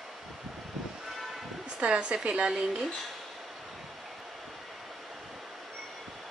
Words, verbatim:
इस तरह से फैला लेंगे।